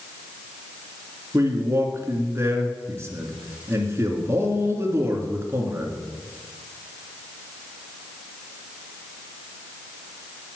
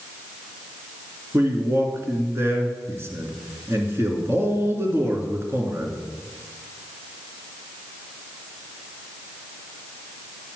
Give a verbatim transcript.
"We walked in there," he said, "and filled all the doors with Conrad."